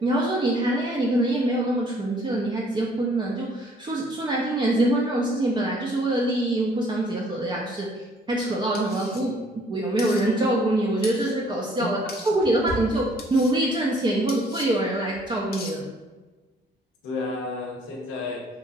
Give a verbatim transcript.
你要说你谈恋爱，你可能也没有那么纯粹了，你还结婚呢。就说说难听点，结婚这种事情本来就是为了利益互相结合的呀，就是还扯到什么不不有没有人照顾你，我觉得这是搞笑的。他照顾你的话，你就努力挣钱，以后会有人来照顾你的。对啊，现在